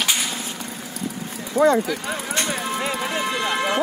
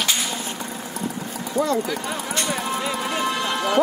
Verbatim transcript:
声上げて。